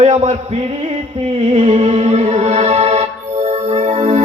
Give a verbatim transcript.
আমার প্রীতি